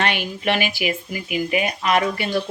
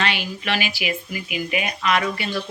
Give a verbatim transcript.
ఇంట్లోనే చేసుకుని తింటే ఆరోగ్యంగా